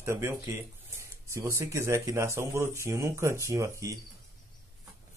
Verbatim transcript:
Também o que? Se você quiser que nasça um brotinho num cantinho aqui,